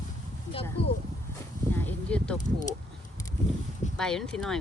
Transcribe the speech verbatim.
ตัวผู้เอ็นยืดตัวผู้ใบมันสิหน่อย